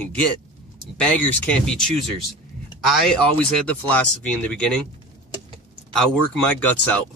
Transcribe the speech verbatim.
get. Beggars can't be choosers. I always had the philosophy in the beginning, I'll work my guts out